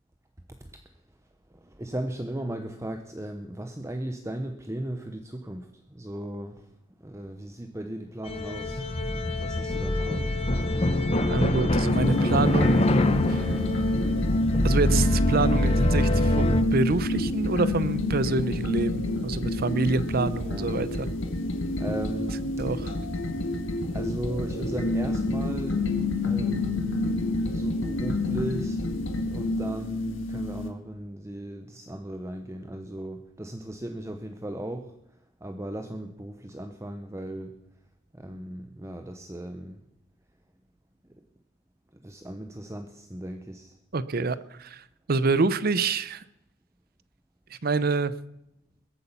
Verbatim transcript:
Ich habe mich schon immer mal gefragt, ähm, was sind eigentlich deine Pläne für die Zukunft? So, äh, wie sieht bei dir die Planung aus? Was hast du da im Kopf? Also meine Planung, also jetzt Planung in Hinsicht vom beruflichen oder vom persönlichen Leben, also mit Familienplanung und so weiter. Ähm, Doch. Also ich würde sagen, erstmal ähm, so beruflich und dann können wir auch noch in die, das andere reingehen. Also das interessiert mich auf jeden Fall auch, aber lass mal mit beruflich anfangen, weil ähm, ja, das ähm, ist am interessantesten, denke ich. Okay, ja. Also beruflich, ich meine,